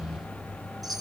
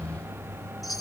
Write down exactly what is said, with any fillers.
(no speech)